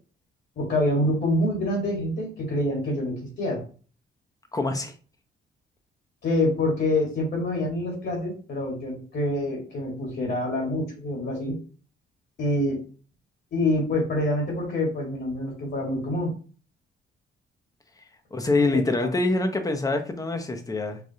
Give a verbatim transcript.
porque había un grupo muy grande de gente que creían que yo no existía. ¿Cómo así? Que porque siempre me veían en las clases, pero yo que, que me pusiera a hablar mucho, digámoslo así, y, y pues precisamente porque pues mi nombre no es que fuera muy común. O sea, y literal te dijeron que pensabas que tú no existías.